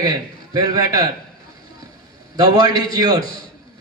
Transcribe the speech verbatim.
Again, fill better. The world is yours.